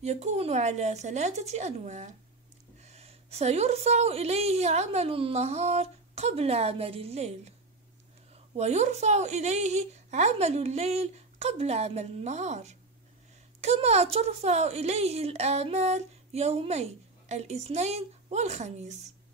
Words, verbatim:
يكون على ثلاثة أنواع: فيرفع إليه عمل النهار قبل عمل الليل، ويرفع إليه عمل الليل قبل عمل النهار، كما ترفع إليه الأعمال يومي الاثنين والخميس.